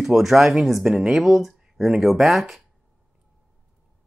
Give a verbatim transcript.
while driving has been enabled. You're going to go back.